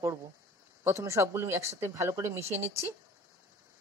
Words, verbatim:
করব। প্রথমে সবগুলো একসাথে ভালো করে মিশিয়ে নিচ্ছি।